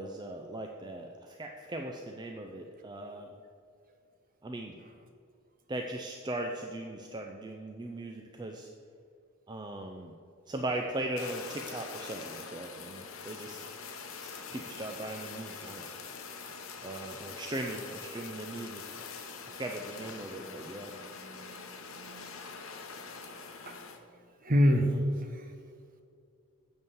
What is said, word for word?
was uh, like that. I forget, I forget what's the name of it. Uh, I mean, that just started to do started doing new music because um, somebody played it on TikTok or something like that, and they just people start buying the music on it, uh, or streaming, or streaming the music. I forgot what the name of it, but yeah. Hmm.